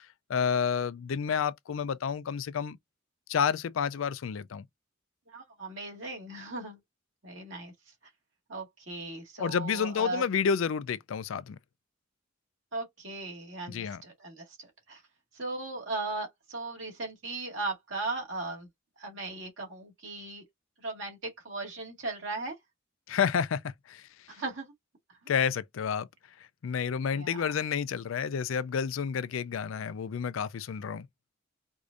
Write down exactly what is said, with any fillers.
अ, दिन में आपको मैं बताऊँ कम से कम चार से पाँच बार सुन लेता हूँ। ओह amazing! Very nice. Okay so और जब भी सुनता हूँ तो अ, मैं वीडियो ज़रूर देखता हूँ साथ में। ओके जी हाँ। Understood understood. सो सो रिसेंटली आपका अ, अ, मैं ये कहूँ कि रोमांटिक वर्जन चल रहा है? कह सकते हो आप। नहीं, रोमांटिक या वर्ज़न नहीं चल रहा है, जैसे अब "गल सुन" करके एक गाना है, वो भी मैं काफ़ी सुन रहा हूँ।